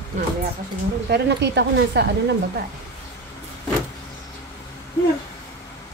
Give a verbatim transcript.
Mamaya pa siguro. Pero nakita ko nasa ano lang baba. Yeah.